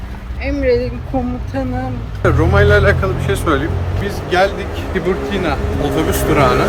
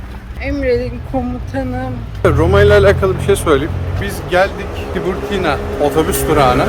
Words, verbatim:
Emredin komutanım. Roma ile alakalı bir şey söyleyeyim. Biz geldik Tiburtina otobüs durağına.